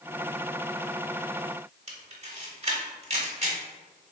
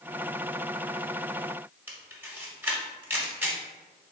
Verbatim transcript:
(no speech)